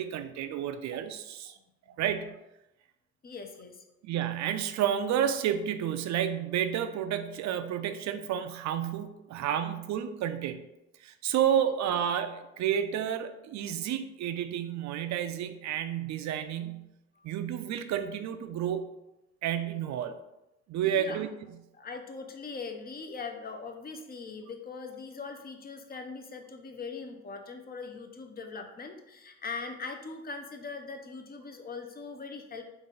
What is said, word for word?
content over there, s- right? Yes, yes. Yeah, and stronger safety tools like better protect, uh, protection from harmful harmful content. So, uh, creator easy editing, monetizing, and designing. YouTube will continue to grow and evolve. Do you agree with Yeah, this? I totally agree. Yeah, obviously, because these all features can be said to be very important for a YouTube development, and I too consider that YouTube is also very helpful